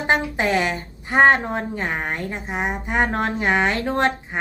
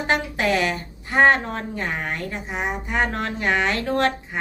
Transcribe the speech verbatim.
ตั้งแต่ท่านอนหงายนะคะท่านอนหงายนวดขา